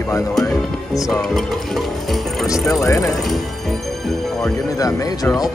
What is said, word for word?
by the way, so we're still in it. Or give me that major. I'll